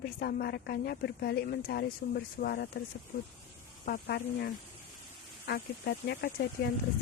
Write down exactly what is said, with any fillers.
bersama rekannya berbalik mencari sumber suara tersebut, paparnya. Akibatnya kejadian tersebut